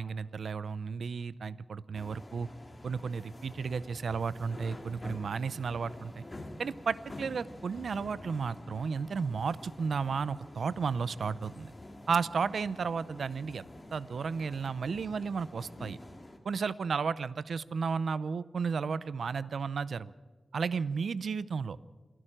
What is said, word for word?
Morning నిద్ర లేవడం నుండి నైట్ పడుకునే వరకు కొన్ని కొన్ని రిపీటెడ్‌గా చేసే అలవాట్లుంటాయి. కొన్ని కొన్ని మానేసిన అలవాట్లుంటాయి. కానీ పర్టిక్యులర్‌గా కొన్ని అలవాట్లు మాత్రం ఎంతైనా మార్చుకుందామా అని ఒక థాట్ మనలో స్టార్ట్ అవుతుంది. ఆ స్టార్ట్ అయిన తర్వాత దాని నుండి ఎంత దూరంగా ఎళ్ళినా మళ్ళీ మళ్ళీ మనకొస్తాయి. కొన్నిసార్లు కొన్ని అలవాట్లు ఎంత చేసుకుందామన్నా అవ్వవు. కొన్ని అలవాట్లు మానేద్దామన్నా జరగవు. అలాగే మీ జీవితంలో